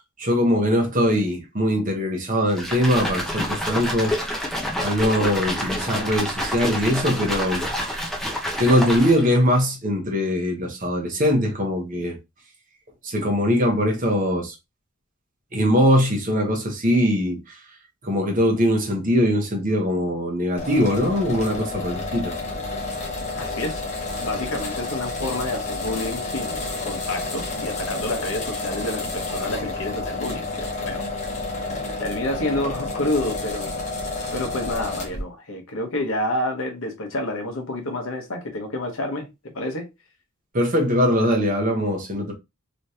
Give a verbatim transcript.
Yo como que no estoy muy interiorizado en el tema, para serte franco, al no utilizar redes sociales y eso, pero tengo entendido que es más entre los adolescentes, como que se comunican por estos emojis, una cosa así, y como que todo tiene un sentido y un sentido como negativo, ¿no? Como una cosa por el estilo. Así es. Básicamente es una forma de hacer bullying sin contactos y atacando las redes sociales de las personas a las que quieres hacer bullying, que es feo. Termina siendo crudo, pero, pero pues nada, Mariano. Eh, creo que ya de- después charlaremos un poquito más en esta, que tengo que marcharme, ¿te parece? Perfecto, Carlos, dale, hablamos en otro